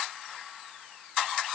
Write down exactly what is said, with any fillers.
(no speech)